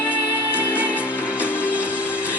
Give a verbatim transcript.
(no speech)